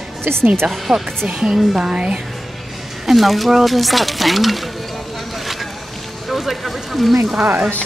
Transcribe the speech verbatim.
Just needs a hook to hang by. In the world was that thing? It was like every time. Oh my gosh.